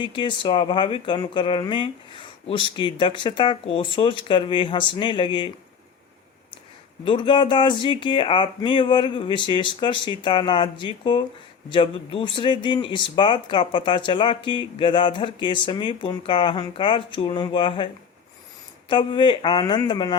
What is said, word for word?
के स्वाभाविक अनुकरण में उसकी दक्षता को सोचकर वे हंसने लगे। दुर्गादास जी के आत्मीय वर्ग विशेषकर सीतानाथ जी को जब दूसरे दिन इस बात का पता चला कि गदाधर के समीप उनका अहंकार चूर्ण हुआ है, तब वे आनंद मना